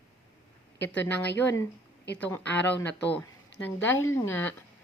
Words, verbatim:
ito na ngayon, itong araw na to. Nang dahil nga,